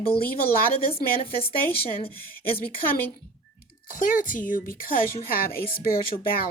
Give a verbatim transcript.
I believe a lot of this manifestation is becoming clear to you because you have a spiritual balance.